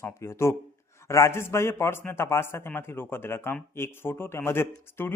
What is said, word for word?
સોંપ્યું હતું. રાજેશભાઈએ પર્સને તપાસતા તેમાંથી રોકડ રકમ, એક ફોટો તેમજ સ્ટુડિયો